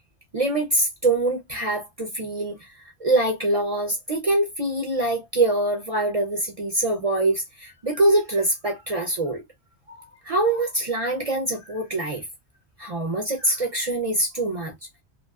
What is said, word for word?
Limits don't have to feel like loss, they can feel like care. Biodiversity survives because it respects threshold. How much land can support life? How much extraction is too much?